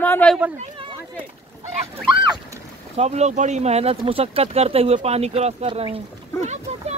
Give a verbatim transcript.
भाई ऊपर सब लोग बड़ी मेहनत मुशक्कत करते हुए पानी क्रॉस कर रहे हैं।